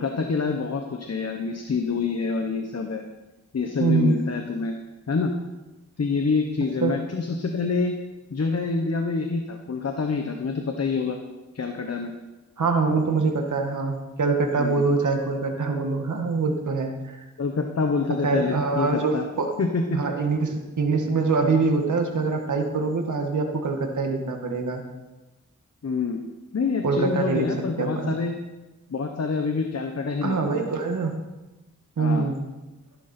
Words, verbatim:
कथा के अलावा बहुत कुछ है यार, मिष्टी दोई है और ये सब है, ये सब भी मिलता है तुम्हें, है ना। तो ये भी एक चीज़ है। मेट्रो सबसे पहले जो है इंडिया में यही था, कोलकाता में ही था, तुम्हें तो पता ही होगा, कैलकाटा में। हाँ हाँ, वो तो मुझे पता है। हाँ, कलकत्ता बोलो चाहे कोलकाता बोलो, हाँ वो तो है। कलकत्ता बोलते थे खैर, पहले, आ, जो कोलकाता। हाँ, इंग्लिश इंग्लिश में जो अभी भी होता है उसमें अगर आप टाइप करोगे तो आज भी आपको कलकत्ता ही लिखना पड़ेगा। हम्म नहीं, अच्छा कोलकाता तो नहीं है लिख पर सकते बहुत अपन। सारे बहुत सारे अभी भी कैलकाटा ही हाँ लिखते वही हैं। तो है ना। हाँ, हम्म